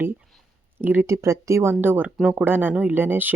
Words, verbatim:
ಈ ರೀತಿ ಪ್ರತಿ ಒಂದು ವರ್ಕ್ನೂ ಕೂಡ ನಾನು ಇಲ್ಲೇ